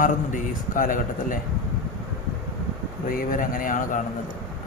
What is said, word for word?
മാറുന്നുണ്ട് ഈ കാലഘട്ടത്തിൽ അല്ലേ. കുറേ പേർ അങ്ങനെയാണ് കാണുന്നത്.